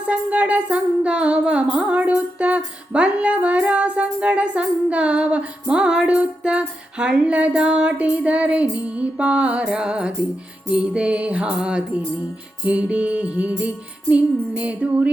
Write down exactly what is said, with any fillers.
ಸಂಗಡ ಸಂಗಾವ ಮಾಡುತ್ತ ಬಲ್ಲವರ ಸಂಗಡ ಸಂಗಾವ ಮಾಡುತ್ತ ಹಳ್ಳ ದಾಟಿದರೆ ನೀ ಪಾರಾದಿ ಇದೇ ಹಾದಿನಿ ಹಿಡಿ ಹಿಡಿ ನಿನ್ನೆದುರಿ